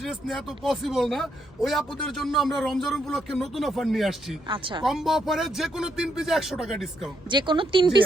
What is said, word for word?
Dress নেওয়া তো possible না, ওই আপুদের জন্য আমরা রমজান উপলক্ষে নতুন অফার নিয়ে আসছি। কম্বো অফারে যে কোনো তিন পিসে একশো টাকা ডিসকাউন্ট, যে কোনো তিন পিস